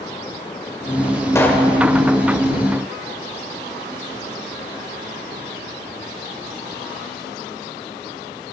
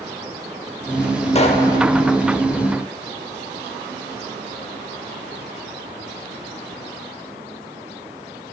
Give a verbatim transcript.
(no speech)